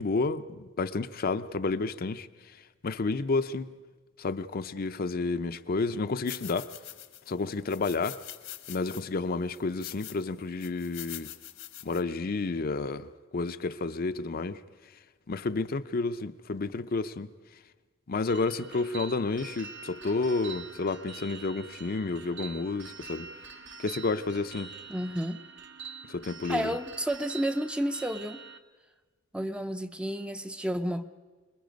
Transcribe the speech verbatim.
boa, bastante puxado, trabalhei bastante, mas foi bem de boa, assim, sabe? Eu consegui fazer minhas coisas, não consegui estudar, só consegui trabalhar, mas eu consegui arrumar minhas coisas, assim, por exemplo, de moradia, coisas que quero fazer e tudo mais. Mas foi bem tranquilo, assim, foi bem tranquilo, assim. Mas agora, assim, pro final da noite, só tô, sei lá, pensando em ver algum filme, ouvir alguma música, sabe? O que você gosta de fazer, assim, Uhum. no seu tempo Ah, livre? eu sou desse mesmo time seu, viu? Ouvir uma musiquinha, assistir alguma